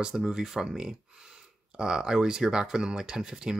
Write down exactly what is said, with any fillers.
was the movie from me. Uh, I always hear back from them like ten, fifteen